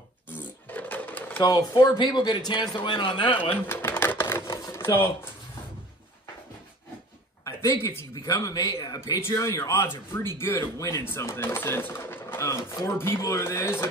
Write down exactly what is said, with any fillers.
So four people get a chance to win on that one. So I think if you become a, a Patreon, your odds are pretty good at winning something, since um, four people are this.